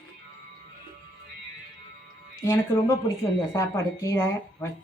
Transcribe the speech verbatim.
எனக்கு ரொம்ப பிடிக்கும் இந்த சாப்பாடு கீரை